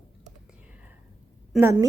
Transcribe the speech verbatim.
നന്ദി.